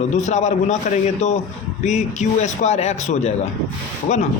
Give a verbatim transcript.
दूसरा बार गुना करेंगे तो पी क्यू स्क्वायर एक्स हो जाएगा, होगा ना।